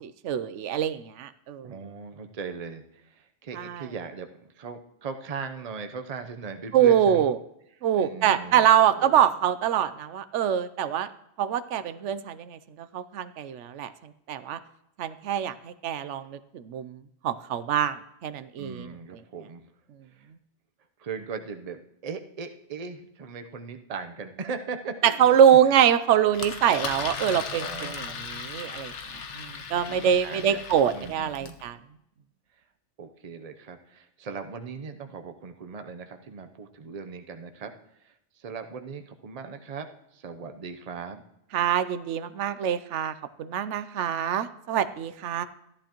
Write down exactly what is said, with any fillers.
เฉย ๆ อะไรอย่างเงี้ย เออ อ๋อ เข้าใจเลย แค่ ใชแค่อยา่ กแบบเข้า เข้าข้างหน่อย เข้าข้างฉันหน่อย เป็นถเพูื่อนฉัน ก ถูก แต่ แต่เออ ราอะก็บอกเขาตลอดนะว่า "เออ แต่ว่า เพราะว่าแกเป็นเพื่อนฉัน ยังไงฉันก็เข้าข้างแกอยู่แล้วแหละ ฉัน แต่ว่าฉันแค่อยากให้แกลองนึกถึงมุมของเขาบ้าง แค่นั้นเออืม ง" ครอะไรับผม อย่างเงี้ย อืม เพื่อนก็จะแบบ "เอ๊ะ ๆ ๆ ทำไมคนนี้ต่างกัน?" แต่เขารู้ไง ว่าเขารู้นิสัยเราว่า เออ เราเป็นคนอย่างงี้ อะไรอย่างเงี้ย อืม ก็ไม่ได้ อา ไม่ได้โกรธ ไม่ได้อะไรกัน โอเคเลยครับ สำหรับวันนี้เนี่ยต้องขอขอบคุณคุณมากเลยนะครับที่มาพูดถึงเรื่องนี้กันนะครับ สำหรับวันนี้ขอบคุณมากนะครับ สวัสดีครับ ค่ะ ยินดีมาก ๆ เลยค่ะ ขอบคุณมากนะคะ สวัสดีค่ะ